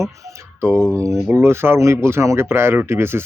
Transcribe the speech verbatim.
তো বললো স্যার উনি বলছেন আমাকে প্রায়োরিটি বেসিস